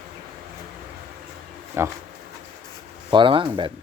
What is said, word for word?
เอาพอแล้วมั้งแบต